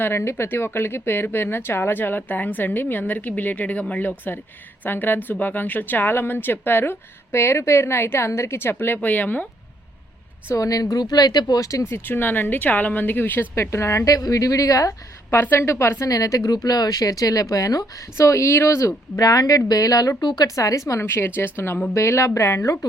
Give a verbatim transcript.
రండి ప్రతి ఒక్కరికి పేరు పేరున చాలా చాలా థ్యాంక్స్ అండి. మీ అందరికీ బిలేటెడ్గా మళ్ళీ ఒకసారి సంక్రాంతి శుభాకాంక్షలు. చాలామంది చెప్పారు, పేరు పేరున అయితే అందరికీ చెప్పలేకపోయాము. సో నేను గ్రూప్లో అయితే పోస్టింగ్స్ ఇచ్చున్నానండి, చాలామందికి విషెస్ పెట్టున్నాను. అంటే విడివిడిగా పర్సన్ టు పర్సన్ నేనైతే గ్రూప్లో షేర్ చేయలేకపోయాను. సో ఈరోజు బ్రాండెడ్ బేలాలో టూ కట్ సారీస్ మనం షేర్ చేస్తున్నాము. బేలా బ్రాండ్లో